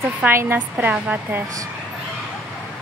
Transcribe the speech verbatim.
To fajna sprawa też.